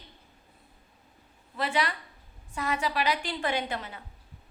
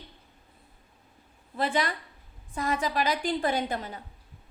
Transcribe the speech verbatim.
वजा सहाचा पाडा तीनपर्यंत म्हणा.